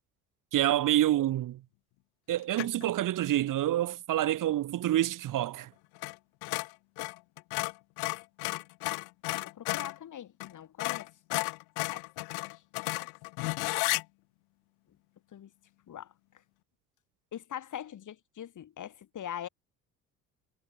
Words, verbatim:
que é meio. Eu, eu não consigo colocar de outro jeito. Eu, eu falaria que é o futuristic rock. Vou procurar também. Não conheço. Futuristic rock. Starset, do jeito que diz, S T A R.